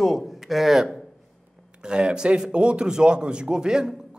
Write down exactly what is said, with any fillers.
É, é, outros órgãos de governo,